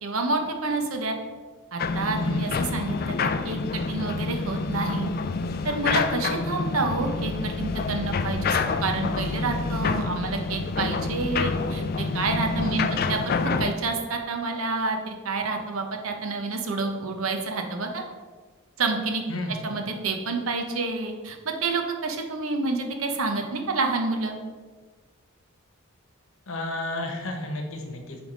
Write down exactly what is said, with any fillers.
किंवा मोठेपण असू द्या. आता तुम्ही असं सांगितलं ना, केक कटिंग वगैरे होत नाही. तर मुलं कशी थांबता हो? केक कटिंग तर करणं पाहिजेच. कारण पहिले राहतं आम्हाला केक पाहिजे. ते काय राहतं मेणबत्त्या पण फुकायच्या असतात आम्हाला. ते काय राहतं बाबा ते आता नवीनच उडव उडवायचं राहतं बघा. चमकीनी हं. त्याच्यामध्ये ते पण पाहिजे. मग ते लोकं कसे तुम्ही म्हणजे ते काही सांगत नाही का लहान मुलं? अ, नक्कीच, नक्कीच.